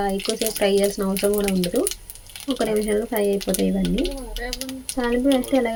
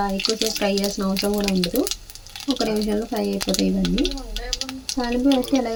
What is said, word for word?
ఎక్కువసేపు ఫ్రై చేయాల్సిన అవసరం కూడా ఉండదు. ఒక నిమిషంలో ఫ్రై అయిపోతాయి ఇవన్నీ. తాలింపు వేస్తే ఎలా